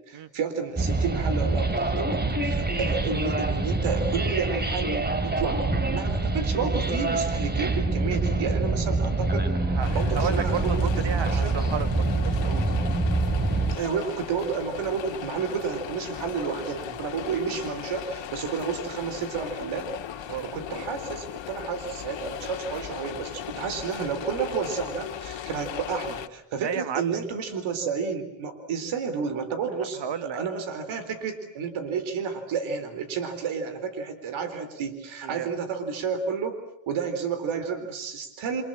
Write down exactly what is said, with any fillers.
في اكتر من ستين محل وقطع ان انت كل حاجه تطلع ما اعتقدش برضه في مستهلكين بالكميه دي. يعني انا مثلا اعتقد اقول لك برضه النقطه دي هتدخرك برضه. كنت برضه لما كنا برضه محل كنت مش محل لوحده، كنا برضه ايه مش ممشى بس كنا وسط خمس ست سبع محلات. كنت حاسس كنت انا حاسس ساعتها مش عارف حوالي شهرين بس كنت حاسس ان احنا لو كنا توزعنا كان هيبقى احلى. ففكره ان انتوا مش متوزعين ما ازاي يا دول؟ ما انت برضه بص انا مثلا انا فاهم فكره ان انت ما لقيتش هنا هتلاقي هنا، ما لقيتش هنا هتلاقي. انا فاكر حته انا عارف الحته دي، عارف ان انت هتاخد الشارع كله وده هيجذبك وده هيجذبك بس ستيل